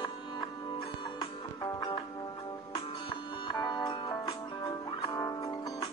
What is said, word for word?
(no speech)